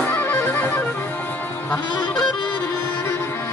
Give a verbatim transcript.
Hah?